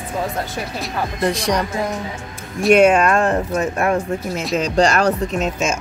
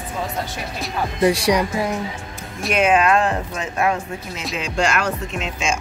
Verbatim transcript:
As well as that champagne pop. The champagne? Yeah, I was, like, I was looking at that. But I was looking at that